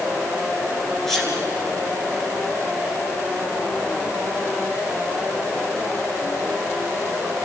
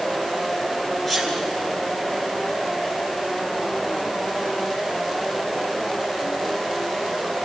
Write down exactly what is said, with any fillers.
(no speech)